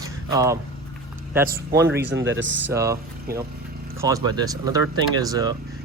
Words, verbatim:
Um, that's one reason that is uh, you know caused by this. Another thing is uh,